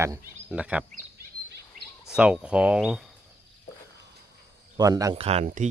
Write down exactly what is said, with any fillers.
กันนะครับเสาร์ของวันอังคารที่